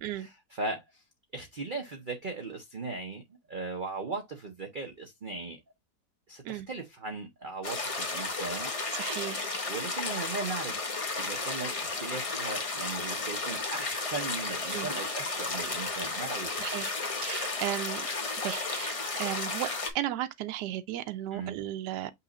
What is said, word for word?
إمم. فاختلاف الذكاء الاصطناعي آآ وعواطف الذكاء الاصطناعي إمم. ستختلف عن عواطف الإنسان، صحيح. ولكننا لا نعرف إذا كان اختلافها يعني سيكون أحسن من إمم. الإنسان أو أسوأ من الإنسان، ما رأيك؟ صحيح. آمم، باهي. آمم، هو أنا معاك في الناحية هذية إنه إمم. ال